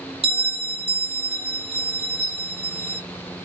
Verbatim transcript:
(no speech)